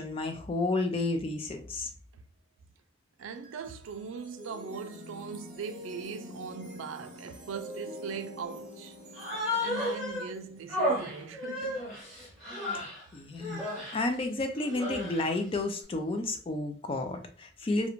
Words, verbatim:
My whole day resets. And the stones, the hot stones they place on the back. At first, it's like ouch, and then yes, this is life. Yeah. And exactly when they glide those stones, oh god, feel